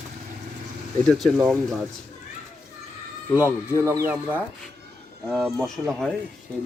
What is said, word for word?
এটা হচ্ছে লং গাছ, লং যে লংয়ে আমরা মশলা হয় সেই